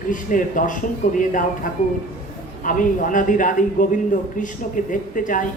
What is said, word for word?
কৃষ্ণের দর্শন করিয়ে দাও ঠাকুর। আমি অনাদির আদি গোবিন্দ কৃষ্ণকে দেখতে চাই।